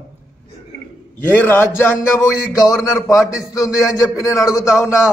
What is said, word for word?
ఏ రాజ్యాంగము ఈ గవర్నర్ పాటిస్తుంది అని చెప్పి నేను అడుగుతా ఉన్నా.